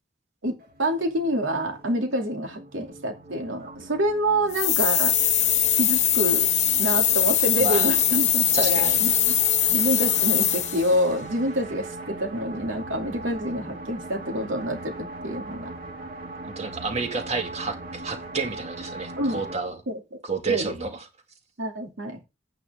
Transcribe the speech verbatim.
一般的にはアメリカ人が発見したっていうの、それもなんか傷つくなと思って目でましたもん。確かに自分たちの遺跡を自分たちが知ってたのに、なんかアメリカ人が発見したってことになってるっていうのが、本当なんかアメリカ大陸発見みたいな感じですよね、うん、クォータークォーテーションの。はいはい。